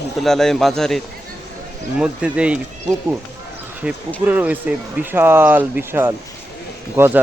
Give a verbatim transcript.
রহমতুল্লাহ মাজারের মধ্যে যে পুকুর, সেই পুকুরে রয়েছে বিশাল বিশাল গজা।